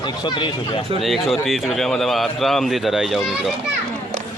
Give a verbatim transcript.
એકસો ત્રીસ રૂપિયા એકસો ત્રીસ રૂપિયામાં તમે આરામથી ધરાઈ જાઓ મિત્રો.